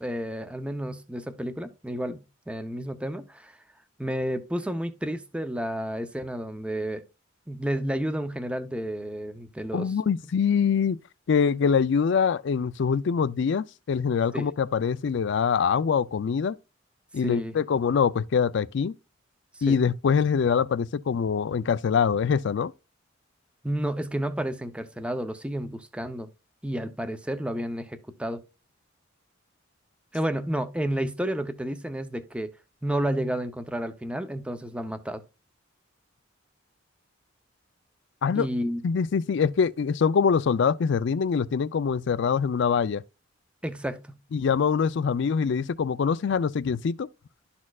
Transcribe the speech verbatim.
eh, al menos de esa película, igual, en el mismo tema, me puso muy triste la escena donde le, le ayuda a un general de, de los... Uy, sí, que, que le ayuda en sus últimos días, el general como que Sí, aparece y le da agua o comida y le sí, dice como, no, pues quédate aquí y sí. después el general aparece como encarcelado, es esa, ¿no? No, es que no aparece encarcelado, lo siguen buscando y al parecer lo habían ejecutado. Eh, bueno, no, en la historia lo que te dicen es de que no lo ha llegado a encontrar al final, entonces lo han matado. Ah, no, Y sí, sí, sí, sí, es que eh, son como los soldados que se rinden y los tienen como encerrados en una valla exacto, y llama a uno de sus amigos y le dice como, ¿conoces a no sé quiéncito?